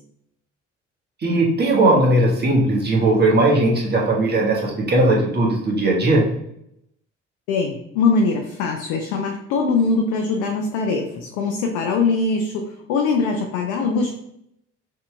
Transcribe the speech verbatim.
E tem alguma maneira simples de envolver mais gente da família nessas pequenas atitudes do dia a dia? Bem, uma maneira fácil é chamar todo mundo para ajudar nas tarefas, como separar o lixo ou lembrar de apagar a luz.